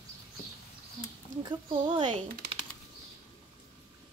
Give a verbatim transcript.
Good boy.